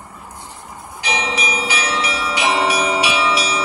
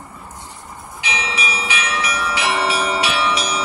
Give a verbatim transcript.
(no speech)